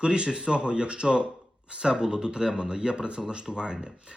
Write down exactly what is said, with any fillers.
Скоріше всього, якщо все було дотримано, є працевлаштування,